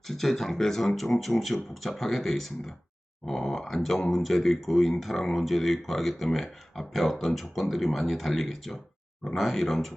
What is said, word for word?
실제 장비에서는 조금 조금씩 복잡하게 되어 있습니다. 어, 안정 문제도 있고 인터락 문제도 있고 하기 때문에 앞에 어떤 조건들이 많이 달리겠죠. 그러나 이런 조